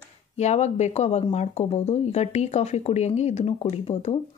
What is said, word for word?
ಯಾವಾಗ ಬೇಕೋ ಅವಾಗ ಮಾಡ್ಕೋಬೋದು. ಈಗ ಟೀ ಕಾಫಿ ಕುಡಿಯೋಂಗೆ ಇದನ್ನು ಕುಡಿಬೋದು.